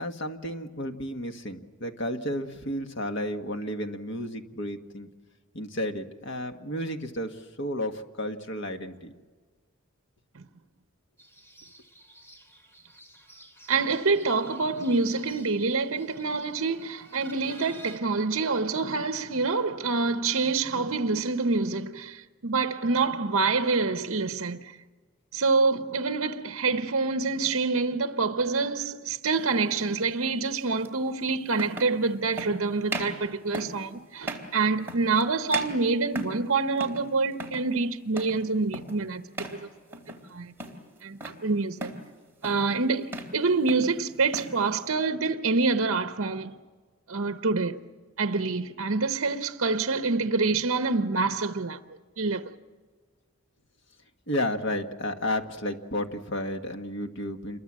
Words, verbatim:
and something will be missing. The culture feels alive only when the music breathing inside it. Uh, music is the soul of cultural identity. And if we talk about music in daily life and technology, I believe that technology also has, you know, uh, changed how we listen to music, but not why we lis- listen. So even with headphones and streaming, the purpose is still connections. Like we just want to feel connected with that rhythm, with that particular song. And now a song made in one corner of the world can reach millions in mi- minutes because of Spotify and Apple Music. Uh, and even music spreads faster than any other art form uh, today, I believe. And this helps cultural integration on a massive level. level. Yeah, right. Uh, apps like Spotify and YouTube